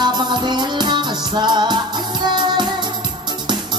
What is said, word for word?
Abangan din lang sa akin